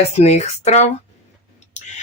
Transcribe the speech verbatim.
страв.